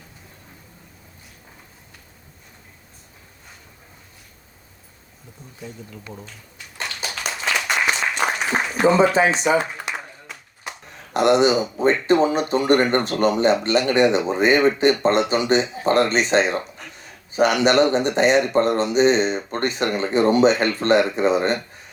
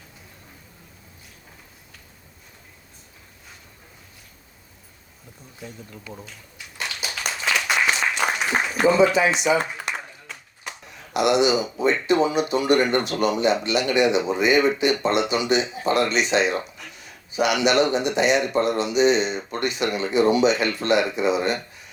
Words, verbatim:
கைதட்டல் போடுவோம். ரொம்ப thanks sir. அதாவது வெட்டு ஒன்று தொண்டு ரெண்டுன்னு சொல்லுவோம்ல, அப்படிலாம் கிடையாது. ஒரே வெட்டு பல தொண்டு படம் ரிலீஸ் ஆகிரும். ஸோ அந்த அளவுக்கு வந்து தயாரிப்பாளர் வந்து ப்ரொடியூசருங்களுக்கு ரொம்ப ஹெல்ப்ஃபுல்லாக இருக்கிறவர்.